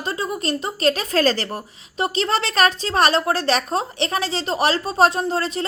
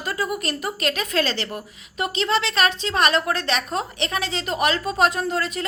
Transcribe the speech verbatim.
ততটুকু কিন্তু কেটে ফেলে দেব। তো কিভাবে কাটছি ভালো করে দেখো। এখানে যেহেতু অল্প পচন ধরেছিল